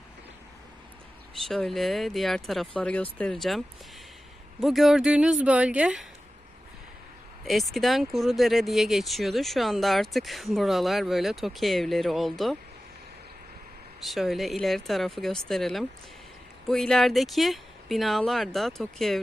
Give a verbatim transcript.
Şöyle diğer tarafları göstereceğim. Bu gördüğünüz bölge eskiden Kurudere diye geçiyordu. Şu anda artık buralar böyle TOKİ evleri oldu. Şöyle ileri tarafı gösterelim. Bu ilerideki binalar da TOKİ evleri.